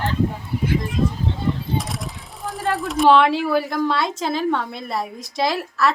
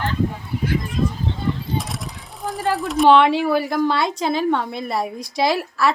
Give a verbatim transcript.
বন্ধুরা good morning, welcome my channel মামের lifestyle.